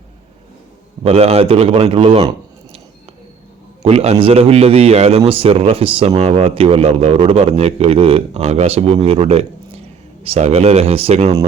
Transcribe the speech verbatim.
പല ആയത്തുകളൊക്കെ പറഞ്ഞിട്ടുള്ളതാണ്. ഖുൽ അൻസലഹുല്ലദീ യഅലമു സിർറ ഫിസ്സമാവാതി വൽ അർദ്, അവരോട് പറഞ്ഞേക്കുക ഇത് ആകാശഭൂമികളുടെ സകല രഹസ്യങ്ങൾ